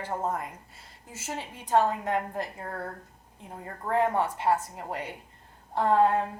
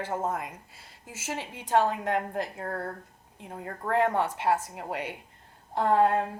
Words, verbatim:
there's a line. You shouldn't be telling them that your, you know, your grandma's passing away. Um,